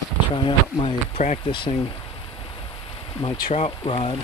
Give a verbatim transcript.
Try out my practicing my trout rod.